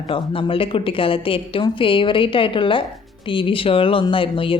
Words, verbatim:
കേട്ടോ. നമ്മളുടെ കുട്ടിക്കാലത്ത് ഏറ്റവും ഫേവറേറ്റ് ആയിട്ടുള്ള ടി വി ഷോകളിലൊന്നായിരുന്നു ഈ